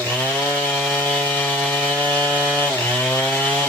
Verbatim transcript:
(no speech)